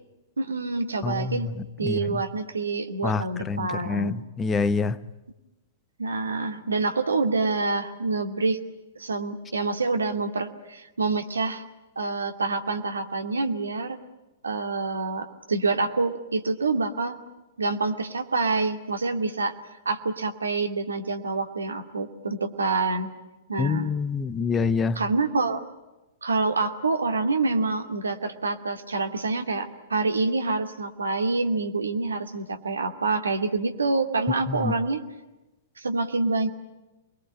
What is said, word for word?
Mhm, coba Oh, lagi di iya. luar negeri buat Wah, tahun keren depan. keren. Iya iya. Nah, dan aku tuh udah nge-break sem ya maksudnya udah memper memecah, eee, tahapan-tahapannya biar, eee, tujuan aku itu tuh bakal gampang tercapai. Maksudnya bisa aku capai dengan jangka waktu yang aku tentukan. Nah, Mmm, iya iya. karena kalau kalau aku orangnya memang nggak tertata secara misalnya kayak hari ini harus ngapain, minggu ini harus mencapai apa, kayak gitu-gitu. Karena aku Mhm. orangnya semakin banyak